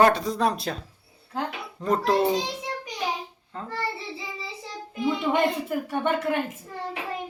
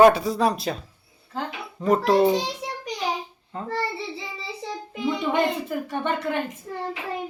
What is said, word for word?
वाटतच ना आमच्या मोठं मोठं व्हायचं तर का बारकं राहायचं.